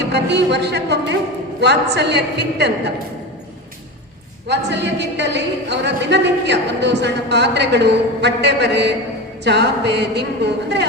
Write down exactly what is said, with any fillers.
ಪ್ರತಿ ವರ್ಷಕ್ಕೊಮ್ಮೆ ವಾತ್ಸಲ್ಯ ಕಿಟ್ ಅಂತ, ವಾತ್ಸಲ್ಯ ಕಿಟ್ ಅಲ್ಲಿ ಅವರ ದಿನನಿತ್ಯ ಒಂದು ಸಣ್ಣ ಪಾತ್ರೆಗಳು, ಬಟ್ಟೆ ಬರೆ, ಚಾಪೆ, ದಿಂಬು, ಅಂದ್ರೆ